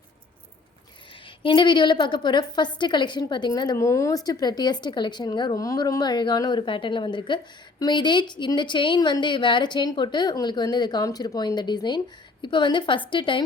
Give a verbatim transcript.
இந்த வீடியோவில் பார்க்க போகிற ஃபஸ்ட்டு கலெக்ஷன் பார்த்திங்கன்னா இந்த மோஸ்ட் ப்ரெட்டியஸ்ட் கலெக்ஷனுங்க. ரொம்ப ரொம்ப அழகான ஒரு பேட்டர்னில் வந்திருக்கு. நம்ம இதே இந்த செயின் வந்து வேறு செயின் போட்டு உங்களுக்கு வந்து இதை காமிச்சிருப்போம் இந்த டிசைன். இப்போ வந்து ஃபஸ்ட்டு டைம்